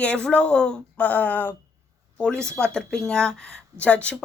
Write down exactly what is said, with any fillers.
எவ்வளோ போலீஸ் பார்த்துருப்பீங்க, ஜட்ஜ்